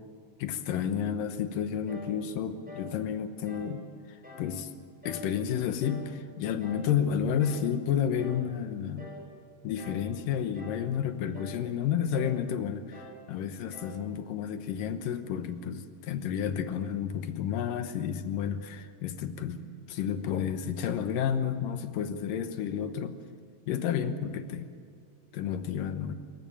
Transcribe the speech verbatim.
extraña la situación, incluso yo también he tenido pues experiencias así y al momento de evaluar sí puede haber una diferencia y vaya una repercusión y no necesariamente buena. A veces hasta son un poco más exigentes porque pues en teoría te conocen un poquito más y dicen, bueno, este pues sí le puedes echar más ganas, ¿no? Si puedes hacer esto y el otro. Y está bien porque te, te motivan, ¿no?